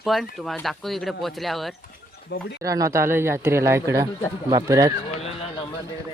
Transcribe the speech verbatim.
पण तुम्हाला दाखवतो इकडे पोहोचल्यावर. मित्रांनो आता आलो यात्रेला इकडं बापेरात.